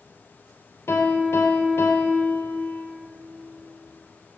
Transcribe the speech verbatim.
(no speech)